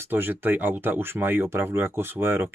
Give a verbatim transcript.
to, že ty auta už mají opravdu jako svoje roky,